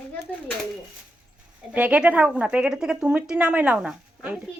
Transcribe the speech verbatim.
প্যাকেটে থাকুক না, প্যাকেটের থেকে তুমিরটি নামাই লাও না।